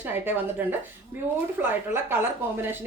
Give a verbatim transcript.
ആയിട്ടേ വന്നിട്ടുണ്ട്. ബ്യൂട്ടിഫുൾ ആയിട്ടുള്ള കളർ കോമ്പിനേഷൻ